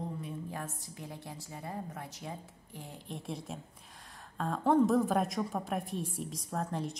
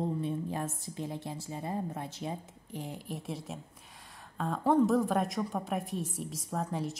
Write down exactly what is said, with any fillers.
Умум yazıcı белегенчилere müracaat edirdi. Он был врачом по профессии, бесплатно лечил